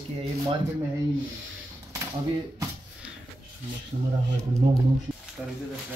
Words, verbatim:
की है, ये मार्केट में है ही नहीं। अभी